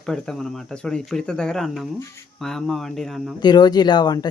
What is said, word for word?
పెడతాం అన్నమాట. చూడండి పిడత దగ్గర అన్నము మా అమ్మ వండిన అన్నం. ఈరోజు ఇలా వంట